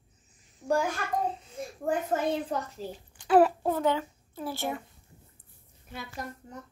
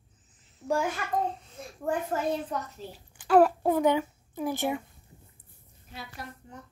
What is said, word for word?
Bara här på varför är en fart vi? Ja, där. Nödvändigt. Knappt